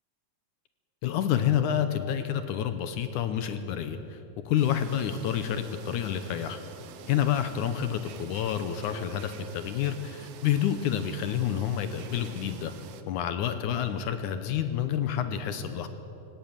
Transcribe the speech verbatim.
الأفضل هنا بقى تبدأي كده بتجارب بسيطة ومش إجبارية، وكل واحد بقى يختار يشارك بالطريقة اللي تريحه. هنا بقى احترام خبرة الكبار وشرح الهدف من التغيير بهدوء كده بيخليهم إن هم يتقبلوا الجديد ده، ومع الوقت بقى المشاركة هتزيد من غير ما حد يحس بضغط.